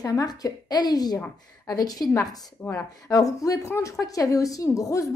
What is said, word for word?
la marque Elvire avec Feed Marks. Voilà. Alors vous pouvez prendre, je crois qu'il y avait aussi une grosse